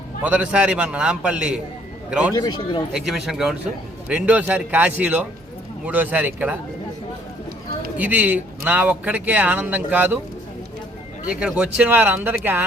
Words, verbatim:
మొదటిసారి మన Nampally ground exhibition grounds, రెండోసారి కాశీలో, మూడోసారి ఇక్కడ. ఇది నా ఒక్కడికే ఆనందం కాదు, ఇక్కడికి వచ్చిన వారందరికీ